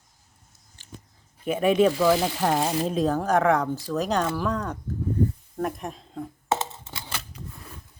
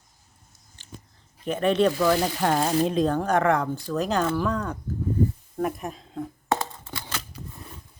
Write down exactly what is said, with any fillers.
แกะได้เรียบร้อยนะคะอันนี้เหลืองอร่ามสวยงามมากนะคะ